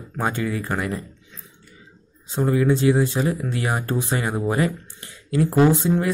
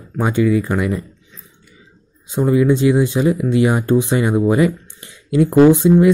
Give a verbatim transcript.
മാറ്റി എഴുതിയിരിക്കുകയാണ് അതിനെ. സോ നമ്മൾ വീണ്ടും ചെയ്യുന്നത് വെച്ചാൽ എന്ത് ചെയ്യുക, ടു സൈൻ അതുപോലെ. ഇനി കോസ് ഇൻവേഴ്സ്